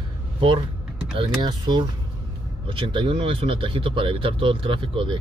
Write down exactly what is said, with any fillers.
por Avenida Sur ochenta y uno. Es un atajito para evitar todo el tráfico de